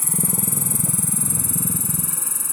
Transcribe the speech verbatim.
(no speech)